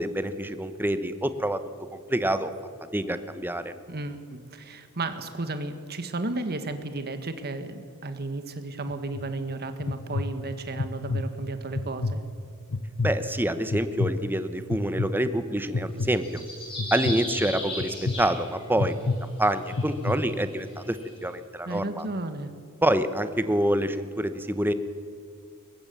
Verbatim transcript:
dei benefici concreti o trova tutto complicato o fa fatica a cambiare. Mh. Ma scusami, ci sono degli esempi di legge che all'inizio, diciamo, venivano ignorate, ma poi invece hanno davvero cambiato le cose? Beh, sì, ad esempio il divieto di fumo nei locali pubblici ne è un esempio. All'inizio era poco rispettato, ma poi con campagne e controlli è diventato effettivamente la Hai norma. ragione. Poi anche con le cinture di sicurezza